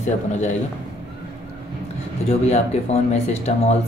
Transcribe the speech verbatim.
से ओपन हो जाएगा। तो जो भी आपके फ़ोन में सिस्टम ऑल